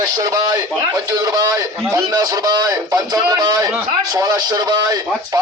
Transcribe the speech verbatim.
रुपये पंचवीस रुपये पन्नास रुपये पंचावन्न रुपये सोळाशे रुपये